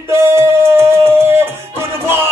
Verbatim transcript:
No!